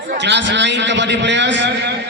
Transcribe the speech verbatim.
Class nine Kabaddi players.